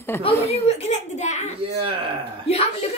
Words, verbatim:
Oh, you connected that? Yeah. You have a look at